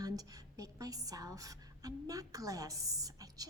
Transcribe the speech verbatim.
and make myself a necklace. I